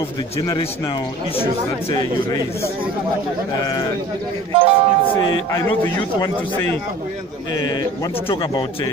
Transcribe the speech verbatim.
Of the generational issues that uh, you raise, uh, it's, uh, I know the youth want to say, uh, want to talk about. Uh,